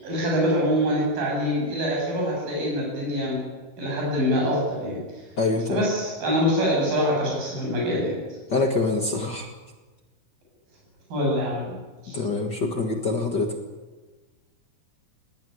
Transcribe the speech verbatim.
الخدمات عمومًا، التعليم، إلى آخره، هتلاقي إن الدنيا إلى حدٍ ما أفضل يعني. ايوه تمام. فبس أنا متفائل بصراحة كشخص في المجال يعني. انا كمان الصراحة. قُل لي يا عم. تمام، شكرا جدا لحضرتك.